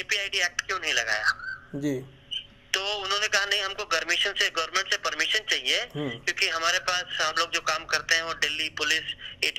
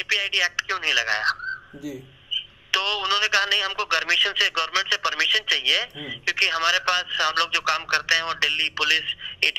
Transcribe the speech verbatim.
PID act क्यों नहीं लगाया जी? तो उन्होंने कहा नहीं, हमको परमिशन से गवर्नमेंट से परमिशन चाहिए, क्योंकि हमारे पास हम लोग जो काम करते हैं वो दिल्ली पुलिस